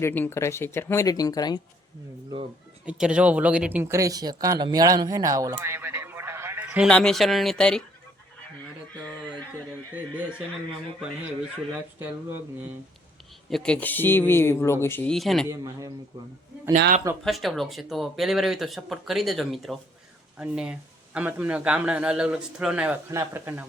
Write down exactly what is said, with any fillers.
editing કરે છે અત્યારે હું એડિટિંગ કરાય વ્લોગ અત્યારે જો વ્લોગ એડિટિંગ કરે છે કાલે મેળાનું હે ને આ ઓલો હું નામે ચેનલની તારી મારે તો અત્યારે કઈ બે ચેનલમાં મૂકવાનું હે વિશુ લાઇફસ્ટાઈલ વ્લોગ ને એક એક સીવી વ્લોગ છે ઈ છે ને એમાં હે મૂકવાનું અને આ આપણો ફર્સ્ટ વ્લોગ છે તો પહેલી વાર આવી તો સપોર્ટ કરી દેજો મિત્રો અને આમાં તમને ગામડાના અલગ અલગ સ્થળોના એવા ઘણા પ્રકારના